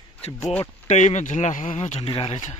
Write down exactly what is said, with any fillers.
बोटै में झुला झुन्डिरहेको रहेछ।